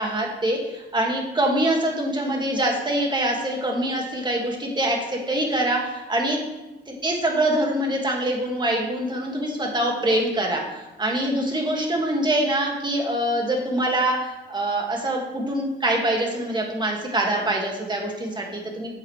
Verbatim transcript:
आहात ते आणि कमी असं तुमच्यामध्ये जास्तही काही असेल, कमी असतील काही गोष्टी ते ॲक्सेप्टही करा आणि ते ते सगळं धरून म्हणजे चांगले गुण, वाईट गुण धरून तुम्ही स्वतःवर प्रेम करा. आणि दुसरी गोष्ट म्हणजे ना, की अ, जर तुम्हाला अ, असं कुठून काय पाहिजे असेल म्हणजे आपला मानसिक आधार पाहिजे असेल त्या गोष्टींसाठी तर तुम्ही